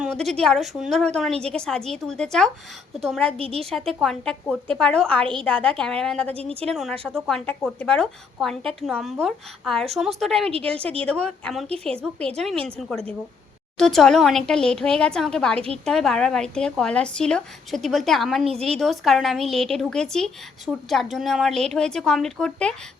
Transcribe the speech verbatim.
মধ্যে যদি আরও সুন্দরভাবে তোমরা নিজেকে সাজিয়ে তুলতে চাও তো তোমরা দিদির সাথে কন্ট্যাক্ট করতে পারো। আর এই দাদা ক্যামেরাম্যান দাদা যিনি ছিলেন ওনার সাথেও কন্ট্যাক্ট করতে পারো। কন্ট্যাক্ট নম্বর আর সমস্তটা আমি ডিটেলসে দিয়ে দেবো, এমনকি ফেসবুক পেজও আমি মেনশন করে দেবো। তো চলো, অনেকটা লেট হয়ে গেছে, আমাকে বাড়ি ফিরতে হবে। বারবার বাড়ি থেকে কল আসছিল। সত্যি বলতে আমার নিজেরই দোষ, কারণ আমি লেটে ঢুকেছি শ্যুট, যার জন্য আমার লেট হয়েছে কমপ্লিট করতে।